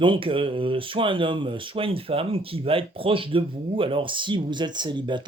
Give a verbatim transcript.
Donc, heu, soit un homme, soit une femme qui va être proche de vous. Alors si vous êtes célibataire